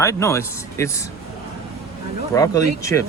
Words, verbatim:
I know it's it's broccoli chips.